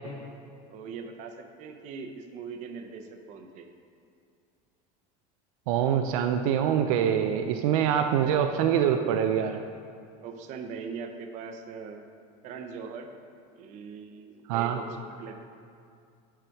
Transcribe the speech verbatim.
तो ये बता सकते हैं कि इस मूवी के निर्देशक कौन थे? ओम शांति ओम के। इसमें आप मुझे ऑप्शन की जरूरत पड़ेगी यार। ऑप्शन रहेंगे आपके पास करण जौहर। हाँ।